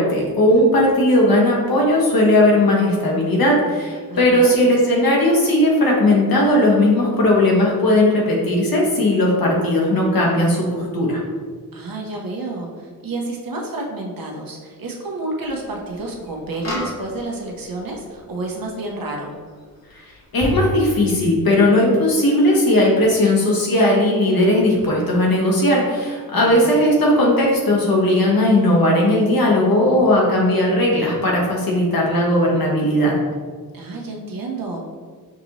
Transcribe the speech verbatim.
o un partido gana apoyo, suele haber más estabilidad, pero Ujú. si el escenario sigue fragmentado, los mismos problemas pueden repetirse si los partidos no cambian su postura. Ah, ya veo. ¿Y en sistemas fragmentados, es común que los partidos cooperen después de las elecciones o es más bien raro? Es más difícil, pero no imposible si hay presión social y líderes dispuestos a negociar. A veces estos contextos obligan a innovar en el diálogo o a cambiar reglas para facilitar la gobernabilidad. Ah, ya entiendo.